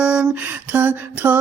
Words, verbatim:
ท่าน